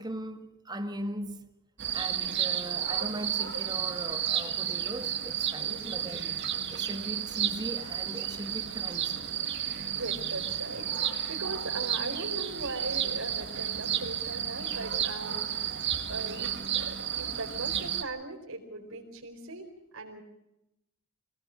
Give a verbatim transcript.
Some onions, and uh, I don't mind chicken or uh, uh, potatoes. It's fine, but then it should be cheesy and it should be crunchy. Yes, that's right. Because uh, I don't know why uh, that kind of taste I have, but uh, uh, if, if that was a sandwich, it would be cheesy and